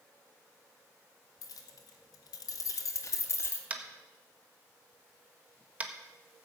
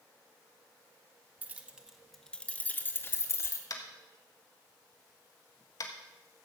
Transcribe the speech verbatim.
(no speech)